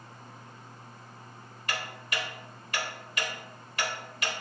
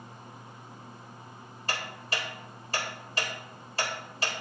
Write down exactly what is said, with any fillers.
(no speech)